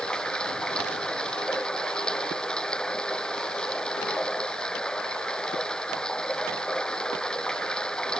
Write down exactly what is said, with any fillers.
(no speech)